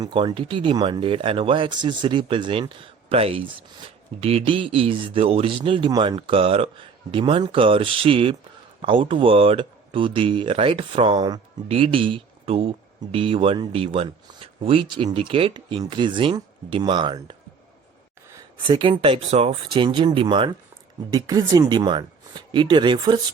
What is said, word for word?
quantity demanded and y-axis represent price. D D is the original demand curve. Demand curve shift outward to the right from D D to D one D one, which indicate increasing demand. Second types of change in demand, decrease in demand. It refers